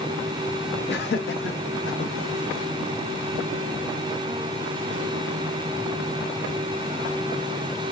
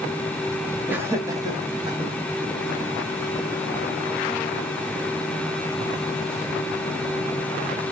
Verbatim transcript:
(no speech)